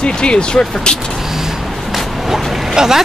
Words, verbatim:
C T is short for... Oh, that's